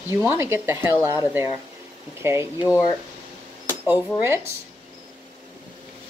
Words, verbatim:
You want to get the hell out of there. Okay, you're over it.